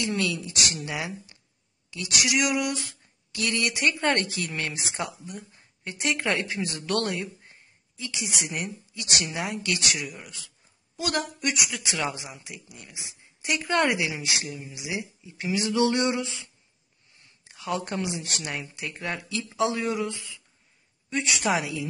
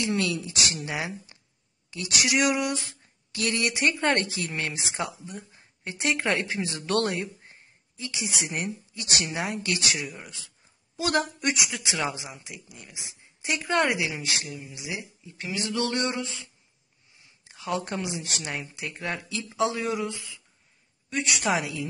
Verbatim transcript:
ilmeğin içinden geçiriyoruz. Geriye tekrar iki ilmeğimiz kaldı ve tekrar ipimizi dolayıp ikisinin içinden geçiriyoruz. Bu da üçlü trabzan tekniğimiz. Tekrar edelim işlemimizi. İpimizi doluyoruz. Halkamızın içinden tekrar ip alıyoruz. üç tane ilmek